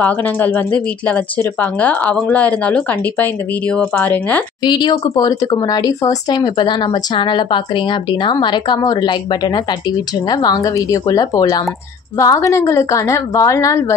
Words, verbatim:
வாகனங்கள் வந்து வீட்டில் வச்சுருப்பாங்க. அவங்களா இருந்தாலும் கண்டிப்பாக இந்த வீடியோவை பாருங்கள். வீடியோவுக்கு போகிறதுக்கு முன்னாடி ஃபர்ஸ்ட் டைம் இப்போ தான் நம்ம சேனலை பார்க்குறீங்க அப்படின்னா மறக்காமல் ஒரு லைக் பட்டனை தட்டி விட்டுருங்க. வாங்க வீடியோக்குள்ளே போகலாம். வாகனங்களுக்கான வாழ்நாள்